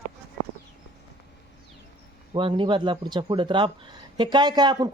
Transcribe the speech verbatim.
वांगणी बदलापूरच्या पुढं तर आप हे काय काय आपण